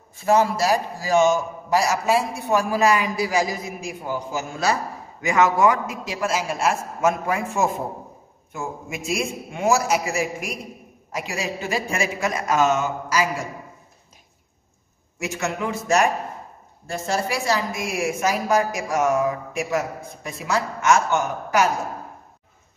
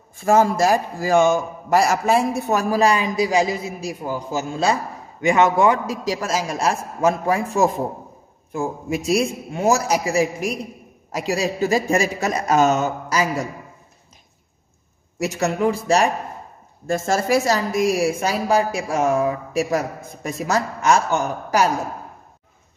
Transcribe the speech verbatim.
From that, we are, by applying the formula and the values in the formula, we have got the taper angle as one point four four. So, which is more accurately accurate to the theoretical uh, angle, which concludes that the surface and the sine bar taper, uh, taper specimen are uh, parallel.